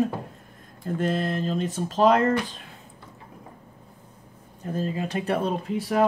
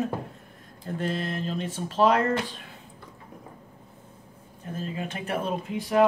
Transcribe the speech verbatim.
And then you'll need some pliers. And then you're going to take that little piece out.